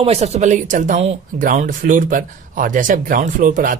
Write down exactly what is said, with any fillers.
तो मैं सबसे पहले चलता हूँ ग्राउंड फ्लोर पर, और जैसे आप ग्राउंड फ्लोर पर आते